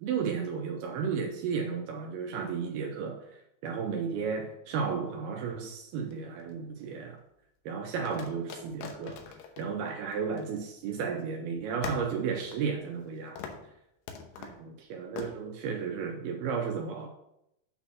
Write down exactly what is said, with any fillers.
六点左右，早上六点七点钟早上就是上第一节课，然后每天上午好像是四节还是五节，然后下午又是四节课，然后晚上还有晚自习三节，每天要上到九点十点才能回家。哎，我天呐，那个时候确实是也不知道是怎么